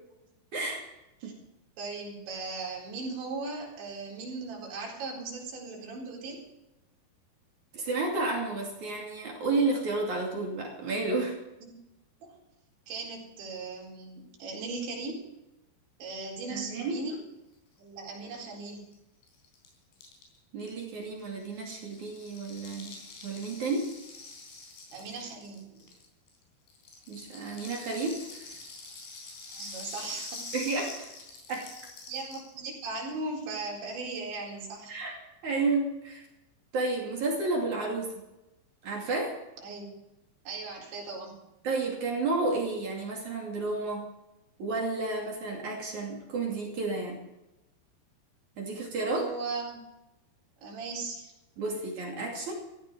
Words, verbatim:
طيب آه، مين هو آه، مين عارفة مسلسل جراند اوتيل؟ سمعت عنه بس يعني قولي الاختيارات على طول بقى ماله. كانت آم، آه، نيلي كريم، آه، دينا تمام. الشربيني، ولا أمينة خليل؟ نيلي كريم ولا دينا الشربيني ولا ولا مين تاني؟ أمينة خليل. مش أمينة خليل. أيوة صح. هي مختلفة عنه ف- فهي يعني صح. ايوه. طيب مسلسل ابو العروسه، عارفاه؟ أيوة أيوة عارفاه طبعا. طيب كان نوعه ايه؟ يعني مثلا دراما ولا مثلا اكشن كوميدي كده يعني؟ اديك اختيارات. هو آه، ماشي. بصي كان اكشن